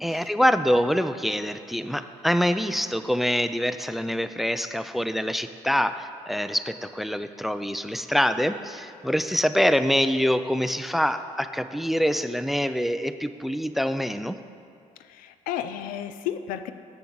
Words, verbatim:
E a riguardo volevo chiederti, ma hai mai visto com'è diversa la neve fresca fuori dalla città, ehm, rispetto a quello che trovi sulle strade? Vorresti sapere meglio come si fa a capire se la neve è più pulita o meno? Eh, sì, perché